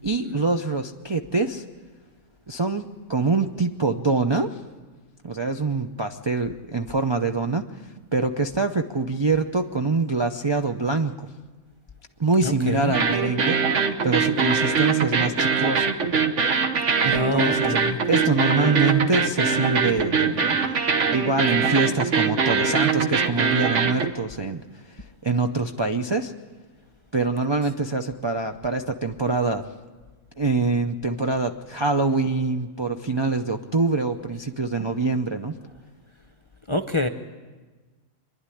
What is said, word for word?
Y los rosquetes son como un tipo dona, o sea, es un pastel en forma de dona, pero que está recubierto con un glaseado blanco. Muy similar okay. al merengue, pero su consistencia es más chiclosa. Entonces, esto normalmente se sirve igual en fiestas como Todos Santos, que es como el Día de Muertos en, en otros países, pero normalmente se hace para, para esta temporada, en temporada Halloween, por finales de octubre o principios de noviembre, ¿no? Ok.